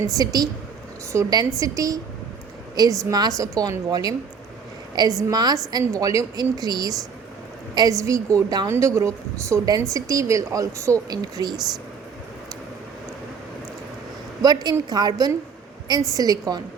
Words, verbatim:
density. So density is mass upon volume. As mass and volume increase as we go down the group, so density will also increase. But in carbon and silicon,